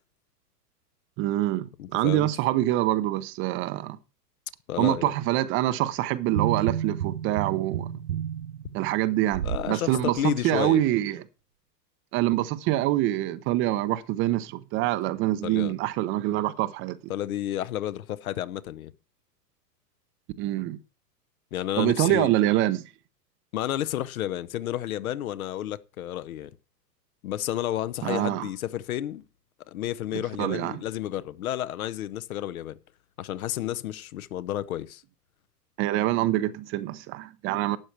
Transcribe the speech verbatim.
امم انت عندي ناس فاهم. صحابي كده برضو، بس آه، هم فلا بتوع يعني. حفلات. انا شخص احب اللي هو الفلف وبتاع والحاجات دي يعني. آه بس اللي شخص انبسطت تقليدي فيها قوي، شويه. اللي انبسطت فيها قوي ايطاليا. رحت فينيس وبتاع. لا، فينيس دي ايطاليا. من احلى الاماكن اللي انا رحتها في حياتي. ايطاليا دي احلى بلد رحتها في حياتي عامه يعني. امم يعني انا طب ايطاليا نفسي. ولا اليابان؟ ما انا لسه ما رحتش اليابان، سيبني اروح اليابان وانا اقول لك رايي يعني. بس انا لو هنصح اي حد اه، يسافر فين، مية في المية يروح ايطاليا اليابان، يعني. لازم يجرب. لا لا، انا عايز الناس تجرب اليابان، عشان حاسس الناس مش مش مقدرها كويس. هي اليابان اندر ريتد سنة الساعة يعني.